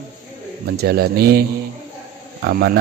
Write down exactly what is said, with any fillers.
menjalani amanah